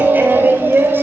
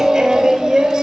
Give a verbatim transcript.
(no speech)